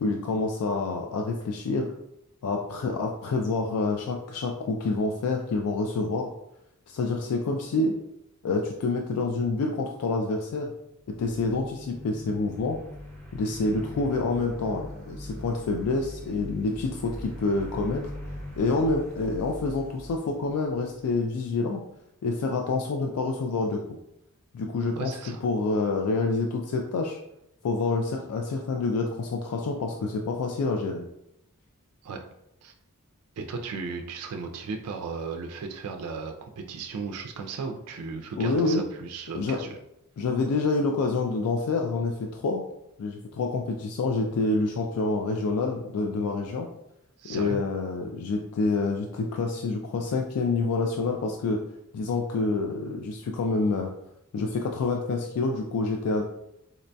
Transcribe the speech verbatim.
où ils commencent à, à réfléchir, à, pré- à prévoir euh, chaque, chaque coup qu'ils vont faire, qu'ils vont recevoir. C'est-à-dire que c'est comme si euh, tu te mettais dans une bulle contre ton adversaire et tu essayais d'anticiper ses mouvements, d'essayer de trouver en même temps ses points de faiblesse et les petites fautes qu'il peut commettre. Et en, même- et en faisant tout ça, il faut quand même rester vigilant et faire attention de ne pas recevoir de coups. Du coup, je Ouais, pense c'est que ça. pour euh, réaliser toute cette tâche, il faut avoir une cer- un certain degré de concentration parce que c'est pas facile à gérer. Ouais. Et toi, tu, tu serais motivé par euh, le fait de faire de la compétition ou choses comme ça, ou tu veux Oui, garder ça oui. plus euh, J'a- casual? J'avais déjà eu l'occasion de- d'en faire, j'en ai fait trois. J'ai fait trois compétitions. J'étais le champion régional de, de ma région. Et Sérieux? euh, j'étais euh, j'étais classé, je crois, cinquième niveau national parce que, disons que je suis quand même, euh, je fais quatre-vingt-quinze kilos, du coup, j'étais